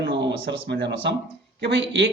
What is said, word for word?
સરસ મજાનો સમ કે ભાઈ એક